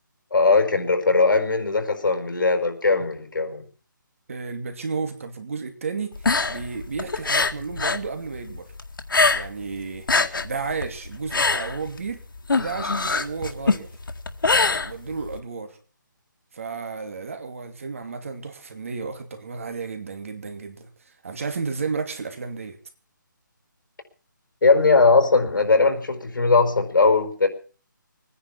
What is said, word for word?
اه كان في الروقان منه ده قسما بالله. طب كمل كمل. آه، الباتشينو هو كان في الجزء الثاني بي بيحكي حياة مارلون براندو قبل ما يكبر. يعني ده عاش الجزء بتاعه وهو كبير، وده عاش الجزء وهو صغير، بدلوا الادوار. فلا هو الفيلم عامة تحفة فنية واخد تقييمات عالية جدا جدا جدا. انا مش عارف انت ازاي مالكش في الافلام ديت. يا ابني انا اصلا انا تقريبا شفت الفيلم ده اصلا في الاول وفي الآخر.